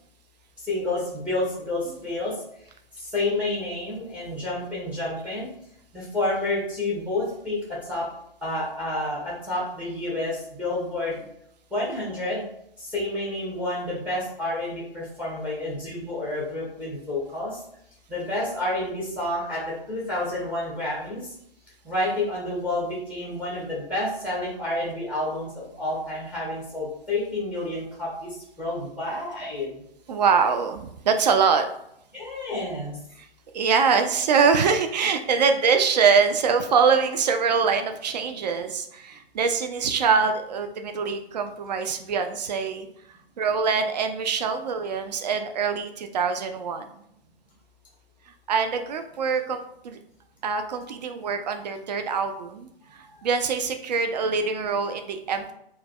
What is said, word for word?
Singles, bills, bills, bills. Say my name and jump in, jump in. The former two both peak atop, uh, uh, atop the U S Billboard one hundred. Say My Name won the Best R and B performed by a duo or a group with vocals, the Best R and B song at the two thousand one Grammys. Writing on the Wall became one of the best-selling R and B albums of all time, having sold thirteen million copies worldwide. Wow, that's a lot. Yes. Yeah, so in addition, so following several lineup changes, Destiny's Child ultimately compromised Beyonce, Roland, and Michelle Williams in early two thousand one. And the group were comple- uh, completing work on their third album. Beyonce secured a leading role in the